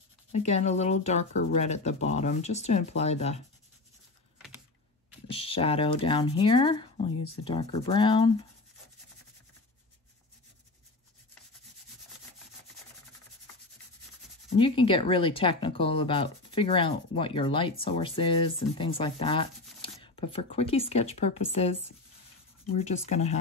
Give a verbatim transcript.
Again, a little darker red at the bottom, just to imply the, the shadow down here. We'll use the darker brown. And you can get really technical about figuring out what your light source is and things like that. But for quickie sketch purposes, we're just going to have